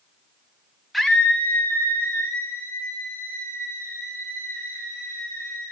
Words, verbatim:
(no speech)